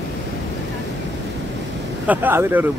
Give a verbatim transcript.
അതിലൊരു